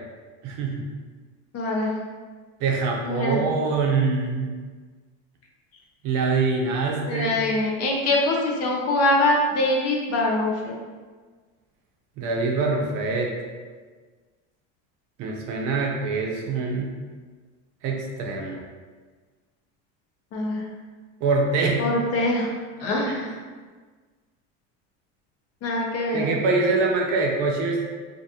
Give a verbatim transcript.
Vale. De Bueno, Japón, ¿la adivinaste? adivine. ¿En qué posición jugaba David Barrufet? David Barrufet, me suena que es un extremo. A ver, Portero. portero. Nada que ¿De ver. qué país es la marca de coches